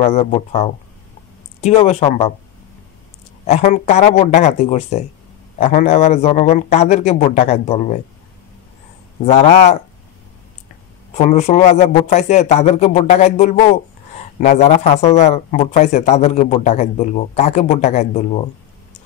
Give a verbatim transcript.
হাজার ভোট পাও কিভাবে সম্ভব এখন কারা ভোট ডাকাতি করছে এখন এবারে জনগণ কাদেরকে ভোট ডাকাত বলবে যারা পনেরো ষোলো হাজার ভোট পাইছে তাদেরকে ভোট ডাকাত বলবো না যারা পাঁচ হাজার ভোট পাইছে তাদেরকে ভোট ডাকাত বলবো কাকে ভোট ডাকাত বলবো